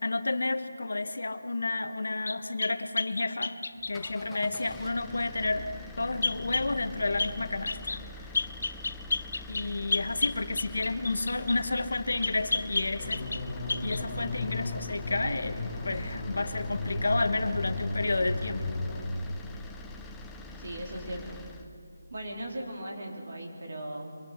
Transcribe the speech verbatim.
a no tener, como decía una, una señora que fue mi jefa, que siempre me decía, uno no puede tener todos los huevos dentro de la misma canasta. Y es así, porque si tienes un sol, una sola fuente de ingresos y, ese, y esa fuente de ingresos se cae, pues va a ser complicado, al menos durante un periodo de tiempo. Sí, eso es cierto. Bueno, y no sé cómo es en tu país, pero